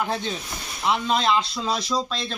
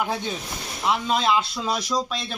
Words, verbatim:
আর নয় আটশো নয়শো পেয়ে যাবেন।